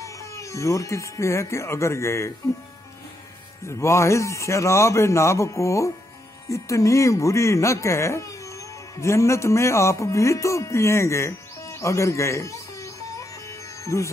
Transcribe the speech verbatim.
जोर किस पे है कि अगर गए। वाहिद शराब नाब को इतनी बुरी न कह, जन्नत में आप भी तो पिएंगे अगर गए। दूसरा